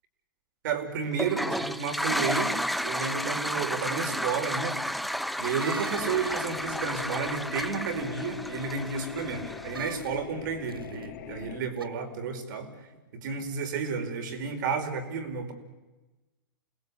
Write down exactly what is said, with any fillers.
Cara, o primeiro maconheiro, eu lembro quando da minha escola, né? E o meu professor de educação física na escola, ele tem uma academia e ele vendia suplemento. Aí na escola eu comprei dele. E aí ele levou lá, trouxe e tal. Eu tinha uns dezesseis anos. Aí eu cheguei em casa com aquilo, meu